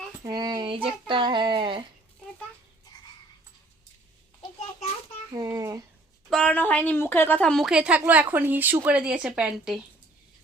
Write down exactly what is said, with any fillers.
হ্যাঁ এই যে একটা হ্যাঁ হ্যাঁ পরানো হয়নি, মুখের কথা মুখে থাকলো, এখন হিসু করে দিয়েছে প্যান্টে।